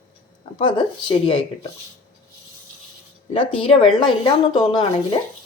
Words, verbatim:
അപ്പോൾ അത് ശരിയായി കിട്ടും. ഇല്ല തീരെ വെള്ളം ഇല്ലയെന്ന് തോന്നുകയാണെങ്കിൽ